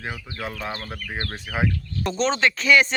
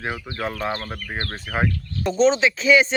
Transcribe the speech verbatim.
যেহেতু জলটা আমাদের দিকে বেশি হয়, গরুতে খেয়েছে